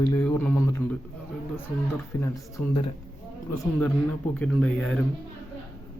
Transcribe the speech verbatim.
ഇതിൽ ഒരെണ്ണം വന്നിട്ടുണ്ട്. സുന്ദർ ഫിനാൻസ്, സുന്ദരൻ സുന്ദരനെ പൊക്കിയിട്ടുണ്ട് അയ്യായിരം